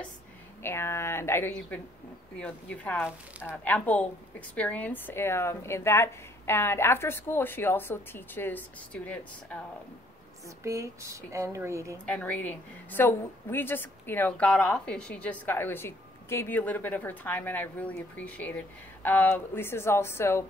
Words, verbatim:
And I know you've been, you know, you've have uh, ample experience um, mm-hmm. in that. And after school, she also teaches students um, speech and reading. And reading. Mm-hmm. So we just, you know, got off, and she just got, she gave you a little bit of her time, and I really appreciate it. Uh, Lisa's also